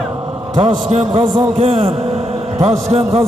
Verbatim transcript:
Toshkent G'azalkent Toshkent